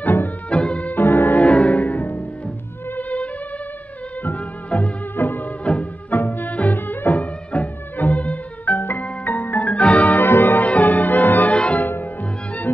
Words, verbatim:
(no speech)